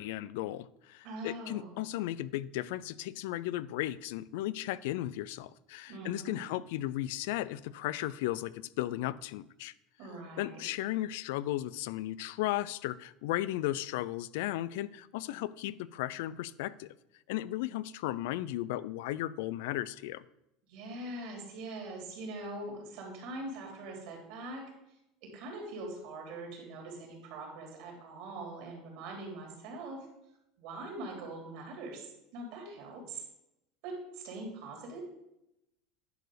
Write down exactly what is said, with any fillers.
the end goal. It can Oh. also make a big difference to take some regular breaks and really check in with yourself. And this can Mhm. help you to reset if the pressure feels like it's building up too much. Then Right. sharing your struggles with someone you trust or writing those struggles down can also help keep the pressure in perspective. And it really helps to remind you about why your goal matters to you. Yes, yes. You know, sometimes after a setback, it kind of feels harder to notice any progress at all and reminding myself why my goal matters. Now that helps. But staying positive